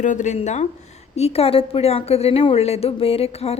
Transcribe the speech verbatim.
ಇರೋದ್ರಿಂದ ಈ ಖಾರದ ಪುಡಿ ಹಾಕಿದ್ರೇ ಒಳ್ಳೆಯದು. ಬೇರೆ ಖಾರ